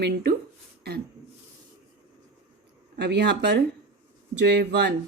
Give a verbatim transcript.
Into N. अब यहाँ पर जो है वन